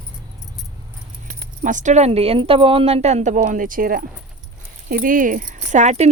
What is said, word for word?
Mustard అండి, ఎంత బాగుందంటే అంత బాగుంది చీర. ఇది సాటిన్